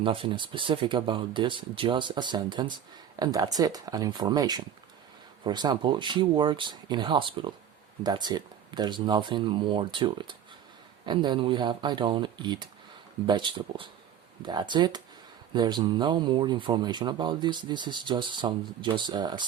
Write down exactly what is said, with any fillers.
Nothing specific about this, just a sentence, and that's it, an information. For example, she works in a hospital. That's it. There's nothing more to it. And then we have I don't eat vegetables. That's it. There's no more information about this. This is just some just a